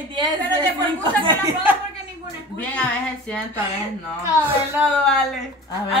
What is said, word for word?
diez, pero te por gusto que la aplaudo porque ninguna escucha. Bien, a veces siento, a veces no. A ver, no vale. A ver.